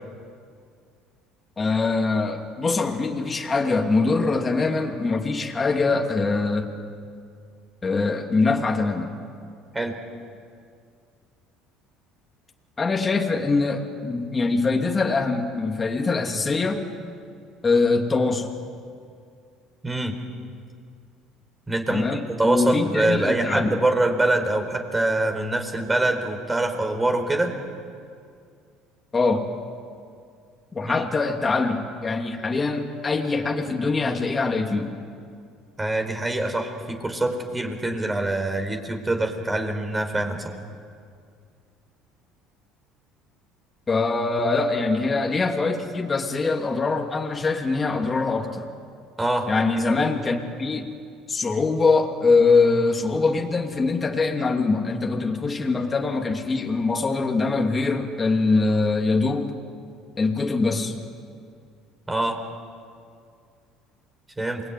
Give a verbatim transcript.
آه بص يا ابو حميد، مفيش حاجه مضره تماما ومفيش حاجه آه آه نافعه تماما. حلو. انا شايف ان يعني فايدتها الاهم، فايدتها الاساسيه آه التواصل. امم ان انت ممكن تمام، وفي تتواصل ب- تاني باي حد التعلم. بره البلد او حتى من نفس البلد وبتعرف اخباره كده. اه، امم وحتى التعلم، يعني حاليا اي حاجه في الدنيا هتلاقيها على يوتيوب. آه دي حقيقة صح، في كورسات كتير بتنزل على اليوتيوب تقدر تتعلم منها فعلا صح. فلا يعني هي ليها فوائد كتير، بس هي الاضرار انا شايف ان هي اضرارها اكتر. اه. يعني زمان كان في صعوبة آه، صعوبة جدا في إن أنت تلاقي المعلومة. أنت كنت بتخش المكتبة ما كانش فيه مصادر قدامك غير ال- يا دوب الكتب بس. اه فهمت.